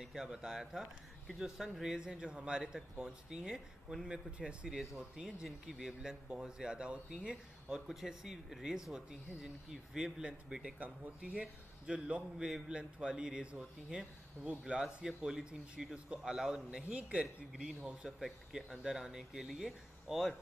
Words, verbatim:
क्या बताया था कि जो सन रेज़ हैं जो हमारे तक पहुंचती हैं उनमें कुछ ऐसी रेज़ होती हैं जिनकी वेवलेंथ बहुत ज़्यादा होती हैं और कुछ ऐसी रेज़ होती हैं जिनकी वेवलेंथ बेटे कम होती है। जो लॉन्ग वेवलेंथ वाली रेज़ होती हैं वो ग्लास या पॉलीथीन शीट उसको अलाउ नहीं करती ग्रीन हाउस इफेक्ट के अंदर आने के लिए, और